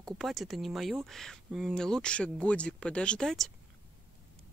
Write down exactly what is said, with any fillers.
покупать, это не мое. Лучше годик подождать.